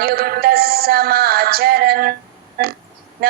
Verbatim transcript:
युक्तः समाचरन् न